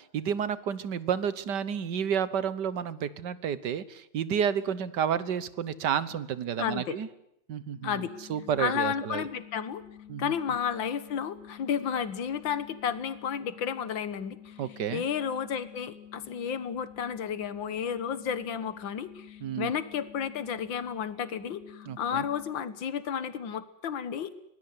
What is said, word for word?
ఇది మనకు కొంచెం ఇబ్బందొచ్చినా అని ఈ వ్యాపారంలో మనం పెట్టినట్టయితే, ఇది అది కొంచెం కవర్ చేసుకునే ఛాన్స్ ఉంటుంది గదా అంతే. మనకి. హుహుహు. అది. సూపర్ అలా ఐడియా అనుకోని అసలది. పెట్టాము. కానీ హుహుహు. మా లైఫ్‌లో అంటే మా జీవితానికి టర్నింగ్ పాయింట్ ఇక్కడే మొదలైందండి. ఓకే. ఏ రోజైతే అసలు ఏ ముహూర్తాన జరిగామో, ఏ రోజు జరిగామో కానీ హ్మ్. వెనక్కి ఎప్పుడైతే జరిగామో వంటగది, ఆ ఓకే. రోజు మా జీవితం అనేది మొత్తం అండి